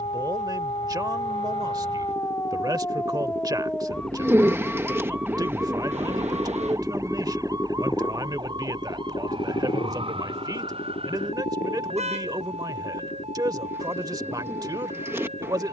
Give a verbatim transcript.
boy named John Molosky. The rest were called Jacks and Joe. Just not dignified by any particular denomination. One time it would be at that part of the heavens under my feet, and in the next minute would be over my head. Creatures of prodigious magnitude. Was it